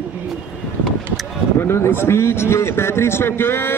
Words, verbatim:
speech ये बेहतरीन stroke